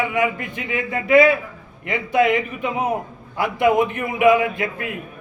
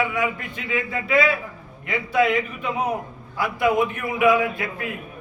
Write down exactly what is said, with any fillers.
నడిపించింది ఏంటంటే ఎంత ఎదుగుతామో అంత ఒదిగి ఉండాలని చెప్పి